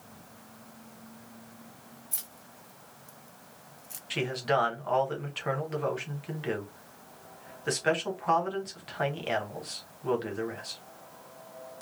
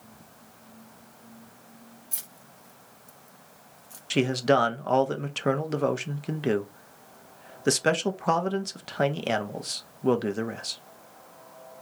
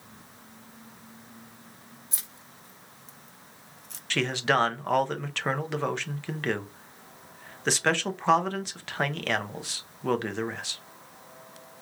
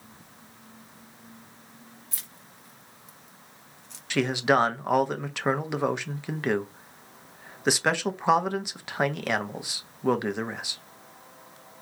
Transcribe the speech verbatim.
She has done all that maternal devotion can do. The special providence of tiny animals will do the rest.